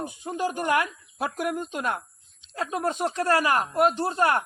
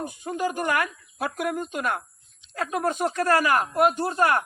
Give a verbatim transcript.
সুন্দর দোলান হট করে মিলতো না, এক নম্বর চোখকে দেয় না, ও দূর যা